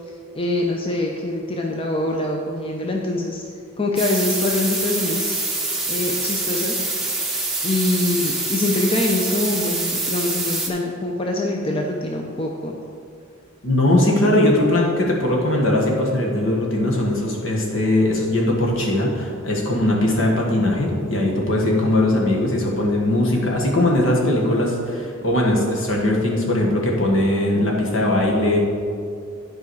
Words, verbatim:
eh, no sé, que tirando la bola o cogiéndola, entonces como que a veces pasan situaciones eh, chistosas y, y siento que también es como, digamos, es un plan como para salir de la rutina un poco. No, sí, claro, y otro plan que te puedo recomendar así para salir de la rutina son esos, este, esos yendo por China, es como una pista de patinaje y ahí tú puedes ir con varios amigos y eso ponen música, así como en esas películas, o bueno, es- Stranger Things, por ejemplo, que ponen la pista de baile